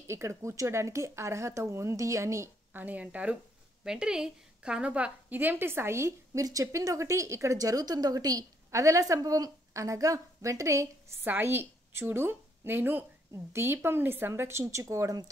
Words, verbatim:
ఇక్కడ కూర్చోడానికి అర్హత ఉంది అని అని అంటారు. వెంటనే ఖానోబా, ఇదేమిటి సాయి, మీరు చెప్పింది ఒకటి ఇక్కడ జరుగుతుంది ఒకటి, అదెలా సంభవం అనగా వెంటనే సాయి, చూడు, నేను దీపంని సంరక్షించుకోవడంతో